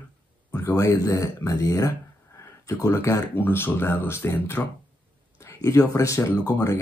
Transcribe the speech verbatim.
un caballo de madera, de colocar unos soldados dentro y de ofrecerlo como regalo